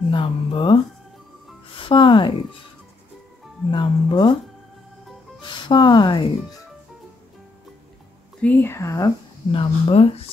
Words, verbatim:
Number five. Number five. We have number